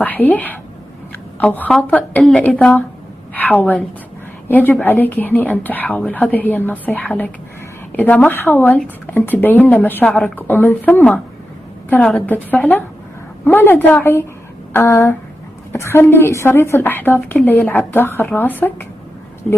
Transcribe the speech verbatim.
صحيح أو خاطئ إلا إذا حاولت. يجب عليك هني أن تحاول، هذه هي النصيحة لك. إذا ما حاولت أن تبين له مشاعرك ومن ثم ترى ردة فعله، ما له داعي آه تخلي شريط الأحداث كله يلعب داخل راسك